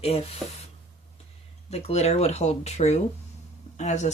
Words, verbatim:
if the glitter would hold true as a